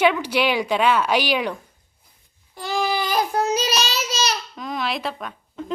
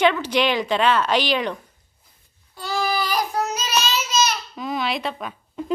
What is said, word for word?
ಕೇಳ್ಬಿಟ್ಟು ಜೆ ಹೇಳ್ತಾರಾ? ಐ ಹೇಳು. ಹ್ಞೂ ಆಯ್ತಪ್ಪ.